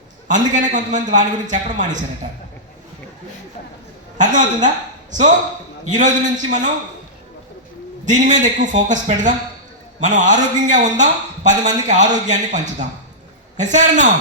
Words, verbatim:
అందుకనే కొంతమంది వాడి గురించి చెప్పడం మానేశారట. అర్థమవుతుందా? సో ఈ రోజు నుంచి మనం దీని మీద ఎక్కువ ఫోకస్ పెడదాం. మనం ఆరోగ్యంగా ఉందాం, పది మందికి ఆరోగ్యాన్ని పంచుదాం. Yes are no?